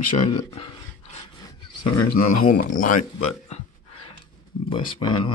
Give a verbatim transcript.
Show you that. Sorry, there's not a whole lot of light, but bus band.